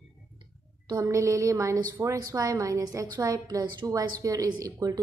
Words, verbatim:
तो हमने ले लिए minus four x Y minus x Y plus two Y square is equal to